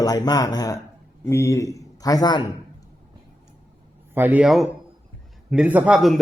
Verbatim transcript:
อะไรมากนะฮะมีท้ายสั้นไฟเลี้ยวเน้นสภาพเดิม